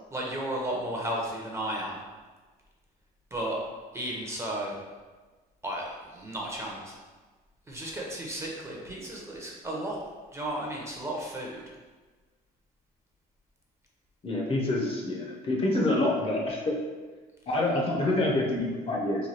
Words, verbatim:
like, you're a lot more healthy than I am, but even so, I not a chance. You just get too sickly. Pizza's it's a lot. Do you know what I mean? It's a lot of food. Yeah, pizza's yeah, pizza's a lot, but I don't. I think the good thing I've been to eat for five years.